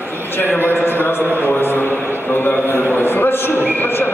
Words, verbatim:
Замечание, мальчик, разных поясов. Прощу, прощу.